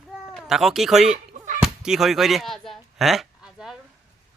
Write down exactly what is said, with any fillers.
তাকো কি খৰি কি খৰি কৈ দিয়ে হে